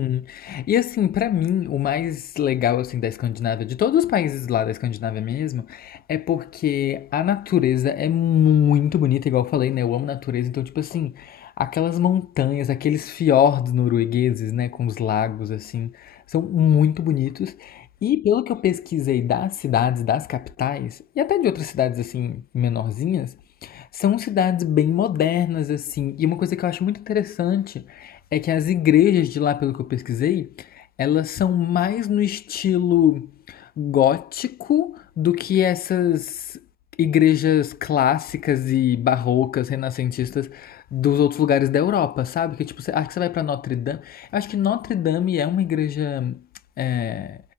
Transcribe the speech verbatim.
Hum. E assim, pra mim, o mais legal assim da Escandinávia, de todos os países lá da Escandinávia mesmo, é porque a natureza é muito bonita, igual eu falei, né? Eu amo natureza, então tipo assim, aquelas montanhas, aqueles fiordes noruegueses, né, com os lagos assim, são muito bonitos. E pelo que eu pesquisei das cidades, das capitais, e até de outras cidades assim menorzinhas, são cidades bem modernas, assim. E uma coisa que eu acho muito interessante é que as igrejas de lá, pelo que eu pesquisei, elas são mais no estilo gótico do que essas igrejas clássicas e barrocas, renascentistas dos outros lugares da Europa, sabe? Que tipo, você, acho que você vai pra Notre Dame. Eu acho que Notre Dame é uma igreja. é,